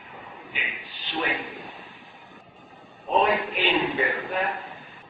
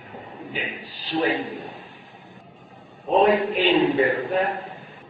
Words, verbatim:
del sueño. Hoy, en verdad,